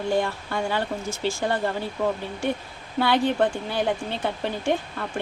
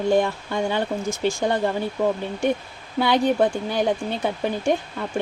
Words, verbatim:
இல்லையா, அதனால் கொஞ்சம் ஸ்பெஷலாக கவனிப்போம் அப்படின்ட்டு மேகியை பார்த்திங்கன்னா எல்லாத்தையுமே கட் பண்ணிவிட்டு அப்படியே